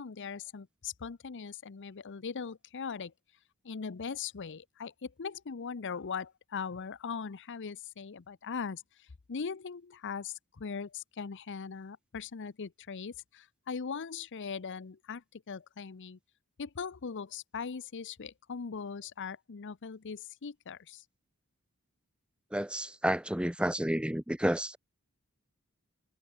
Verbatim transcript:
They are some spontaneous and maybe a little chaotic in the best way. I, it makes me wonder what our own habits say about us. Do you think task quirks can have a personality traits? I once read an article claiming people who love spicy sweet combos are novelty seekers. That's actually fascinating because